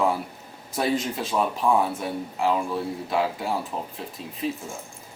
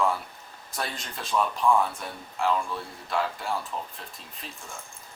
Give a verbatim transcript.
on, because I usually fish a lot of ponds and I don't really need to dive down twelve to fifteen feet for that.